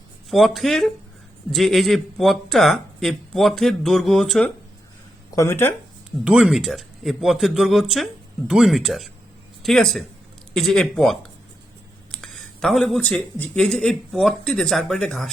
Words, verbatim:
পথের যে এই যে পথটা, এই পথের দৈর্ঘ্য হচ্ছে কয় মিটার? দুই মিটার। এই পথের দৈর্ঘ্য হচ্ছে দুই মিটার, ঠিক আছে? এই যে এই পথ, তাহলে বলছে যে এই যে এই পথটিতে চারপাশে ঘাস